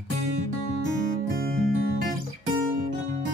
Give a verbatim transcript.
(no speech)